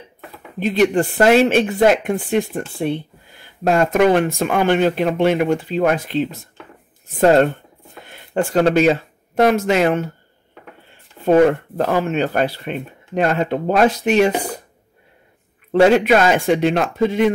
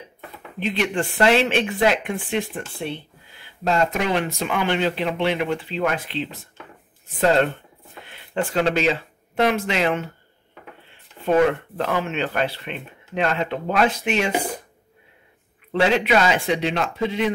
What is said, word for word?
You get the same exact consistency by throwing some almond milk in a blender with a few ice cubes. So, that's going to be a thumbs down for the almond milk ice cream. Now I have to wash this, let it dry. It said do not put it in